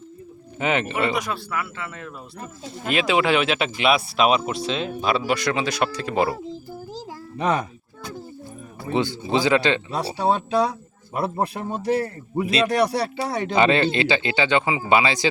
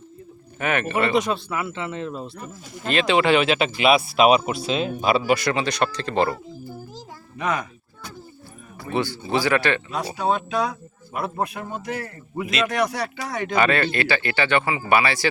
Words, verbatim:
হ্যাঁ, ওখানে তো সব স্নান টানের ব্যবস্থা ইয়েতে ওঠা যায়। ওই যে একটা গ্লাস টাওয়ার করছে, ভারতবর্ষের মধ্যে সব থেকে বড়। না, গুজরাটে গ্লাস টাওয়ারটা ভারতবর্ষের মধ্যে, গুজরাটে আছে একটা। আরে এটা এটা যখন বানাইছে